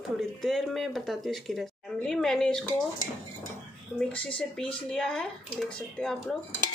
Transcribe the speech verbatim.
थोड़ी देर में बताती हूँ इसकी रेसिपी। मैंने इसको मिक्सी से पीस लिया है, देख सकते हैं आप लोग।